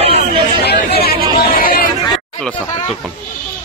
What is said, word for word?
Los afectó con